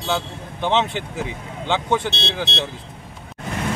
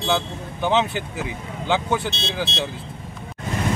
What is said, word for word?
तमाम शेतकरी लाखो शेतकरी रस्त्यावर दिसतात।